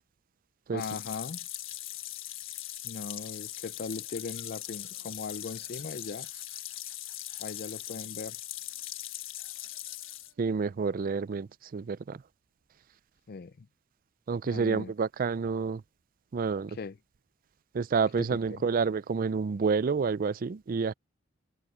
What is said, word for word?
Entonces, Ajá. No, ¿qué tal le tiren la pin como algo encima y ya? Ahí ya lo pueden ver. sí, mejor leer mentes, es verdad. Eh, Aunque a sería muy ver, bacano, bueno, no, ¿qué? estaba ¿Qué se pensando en te... colarme como en un vuelo o algo así y